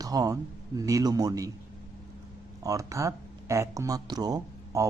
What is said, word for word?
ধন নীলমণি অর্থাৎ একমাত্র